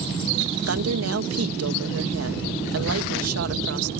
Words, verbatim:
Thunder now peaked over her head. A lightning shot across the